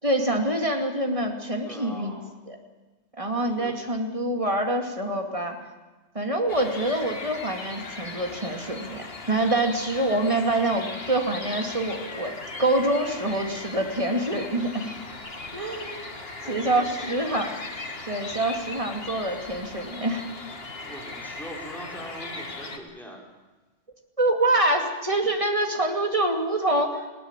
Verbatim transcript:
对，想推荐的推荐全对 P B 级。啊，然后你在是成都玩的时候吧，反正我觉得我最怀念是成都的甜水面。然后，但其实我后面发现，我最怀念是我我高中时候吃的甜水面，学校食堂，对，学校食堂做的甜水面。我操，学校食堂竟然能做甜水面！对，哇，甜水面在成都就如同